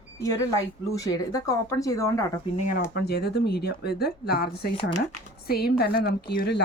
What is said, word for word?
ഈ ഒരു light blue shade. ഇതൊക്കെ ഓപ്പൺ ചെയ്തുകൊണ്ടാട്ടോ പിന്നെ ഞാൻ ഓപ്പൺ ചെയ്തത്. മീഡിയം ഇത് ലാർജ് സൈസാണ്. സെയിം തന്നെ നമുക്ക് ഈ ഒരു